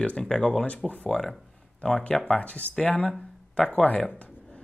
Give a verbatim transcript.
Você tem que pegar o volante por fora. Então aqui a parte externa está correta.